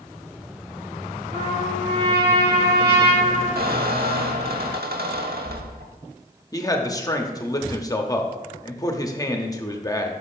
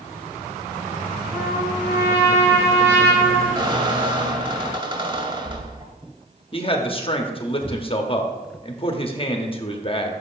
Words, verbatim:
He had the strength to lift himself up and put his hand into his bag.